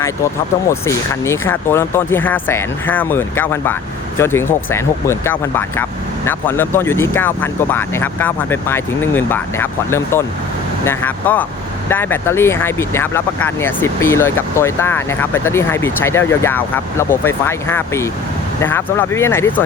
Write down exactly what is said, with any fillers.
ตัวท็อปทั้งหมดสี่คันนี้ค่าตัวเริ่มต้นที่ ห้าแสนห้าหมื่นเก้าพัน บาทจนถึง หกแสนหกหมื่นเก้าพัน บาทครับนะผ่อนเริ่มต้นอยู่ที่ เก้าพัน กว่าบาทนะครับ เก้าพัน ไปปลายถึง หนึ่งหมื่น บาทนะครับผ่อนเริ่มต้นนะครับก็ได้แบตเตอรี่ไฮบริดนะครับรับประกันเนี่ยสิบปีเลยกับ Toyota นะครับแบตเตอรี่ไฮบริดใช้ได้ยาวๆครับระบบไฟฟ้าอีกห้าปีนะครับสำหรับพี่ๆไหนที่สน